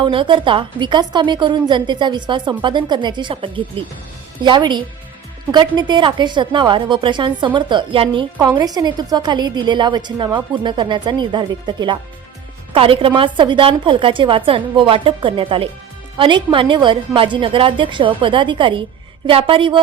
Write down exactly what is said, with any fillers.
न करता विकास कामे करून जनतेचा विश्वास संपादन करण्याची शपथ घेतली। यावेळी गटनेते राकेश रत्नावार व प्रशांत समर्थ यांनी काँग्रेसच्या नेतृत्वाखाली दिलेला वचननामा पूर्ण करण्याचा निर्धार व्यक्त केला। कार्यक्रमात संविधान फलकाचे वाचन व वाटप करण्यात आले। अनेक मान्यवर, माजी नगराध्यक्ष, पदाधिकारी, व्यापारी व